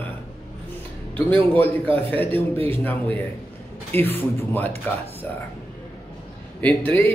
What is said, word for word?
Tomei um gole de café, dei um beijo na mulher e fui pro mato caçar. Entrei